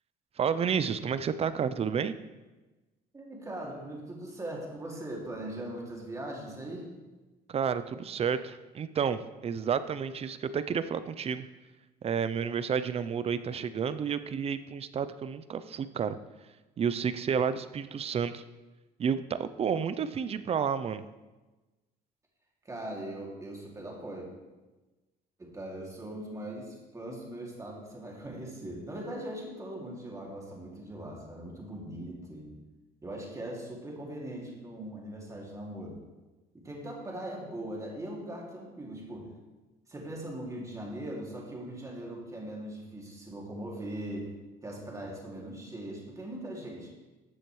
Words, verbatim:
Fala Vinícius, como é que você tá, cara? Tudo bem? E aí, cara, comigo tudo certo. E com você? Planejando muitas viagens aí? Cara, tudo certo. Então, exatamente isso que eu até queria falar contigo. É, meu aniversário de namoro aí tá chegando e eu queria ir pra um estado que eu nunca fui, cara. E eu sei que você é lá do Espírito Santo. E eu tava, pô, muito afim de ir pra lá, mano. Cara, eu, eu super apoio. Tá? Eu sou um dos maiores fãs do meu estado que você vai conhecer. Na verdade, eu acho que todo mundo de lá gosta muito de lá, sabe? É muito bonito e eu acho que é super conveniente para um aniversário de namoro. E tem muita praia boa, né? E é um lugar tranquilo. Tipo, você pensa no Rio de Janeiro, só que o Rio de Janeiro que é menos difícil se locomover, que as praias estão menos cheias. Tipo, tem muita gente.